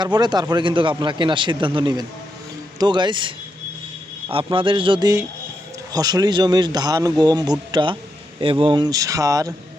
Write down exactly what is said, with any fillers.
তারপরে তারপরে কিন্তু আপনারা কেনার সিদ্ধান্ত নেবেন। তো গাইস, আপনাদের যদি ফসলি জমির ধান, গম, ভুট্টা এবং সার